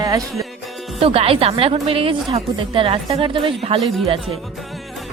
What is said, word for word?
আসলো। তো গাইস আমরা এখন বেরিয়ে গেছি ঠাকুর দেখতে, রাস্তাঘাট তো বেশ ভালোই ভিড় আছে।